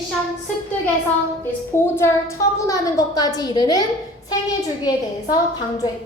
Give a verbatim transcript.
습득 개선, exposure, 처분하는 것까지 이르는 생애 주기에 대해서 강조했다.